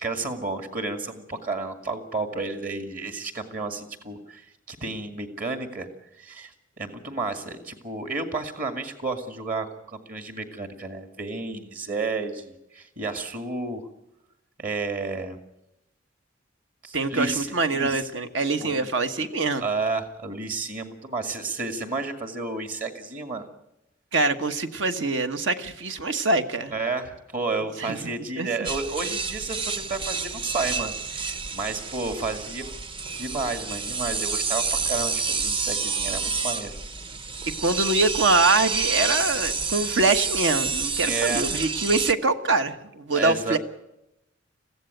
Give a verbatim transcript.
caras são bons, os coreanos são bons pra caramba. Pago pau pra eles aí. Esses campeões assim, tipo, que tem mecânica, é muito massa. Tipo, eu particularmente gosto de jogar com campeões de mecânica, né? Vayne, Zed, Yasuo, é... Tem um que eu acho muito maneiro na mecânica. É Lee Sin, eu ia falar isso aí mesmo. Ah, a Lee Sin é muito massa. Você manja fazer o Insectzinho, mano? Cara, consigo fazer. É no sacrifício, mas sai, cara. É, pô, eu fazia direto. Ho- Hoje em dia, se eu for tentar fazer, não sai, mano. Mas, pô, eu fazia demais, mano, demais. Eu gostava pra caramba de fazer Insectzinho, era muito maneiro. E quando não ia com a hard, era com o flash mesmo. Não quero É, saber. O objetivo é secar o cara. Vou é, dar o flash. exa-